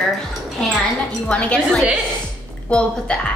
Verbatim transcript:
pan. You want to get this it like, is it? Well, we'll put the